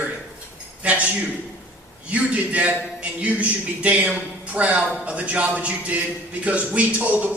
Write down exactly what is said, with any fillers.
That's you. You did that, and you should be damn proud of the job that you did, because we told the